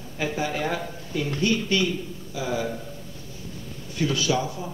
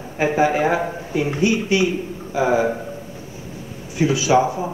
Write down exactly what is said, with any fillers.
at der er en hel del øh, filosofer,